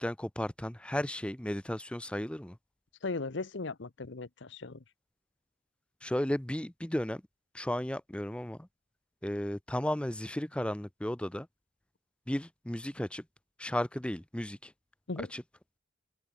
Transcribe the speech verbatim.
kökten kopartan her şey meditasyon sayılır mı? Sayılır. Resim yapmak da bir meditasyondur. Şöyle bir, bir dönem, şu an yapmıyorum ama e, tamamen zifiri karanlık bir odada bir müzik açıp, şarkı değil müzik Hı hı. açıp